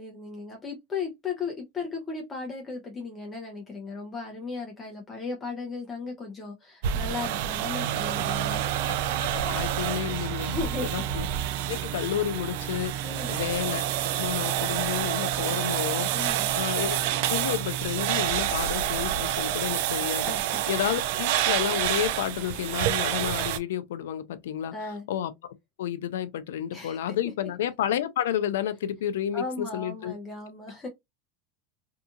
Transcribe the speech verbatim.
இருந்தீங்கங்க. அப்ப இப்ப இப்ப இருக்க இப்ப இருக்கக்கூடிய பாடல்கள் பத்தி நீங்க என்ன நெனைக்கிறீங்க? ரொம்ப அருமையா இருக்கா? இல்ல பழைய பாடல்கள் தாங்க கொஞ்சம் நல்லா இருக்கு. அந்த மாரி சொல்ல வரீங்களா? வாழ்க்கையிலே ஒரு இப்பதான் கல்லூரி முடிச்சு வேலை, திருமணம், குடும்பம்னு போறப்போ, ம். வந்து ஏங்க இப்ப ட்ரெண்டிங் என்ன பாடல் போயிட்டு இருக்குன்னு கூட எனக்கு தெரியாது. ஏதாவது வீட்லலாம் ஒரே பாட்டு நோக்கி எல்லாரும் நடனம் ஆடி வீடியோ போடுவாங்க பார்த்தீங்களா? ஆ. ஓ! அப்ப ஓ இதுதான் இப்ப ட்ரெண்ட் போல. அதுவும் இப்ப நெறைய பழைய பாடல்கள் தானே திருப்பியும் ரீமிக்ஸ்ன்னு ஆமா, சொல்லிட்டு ஆமாங்க. ஆமா.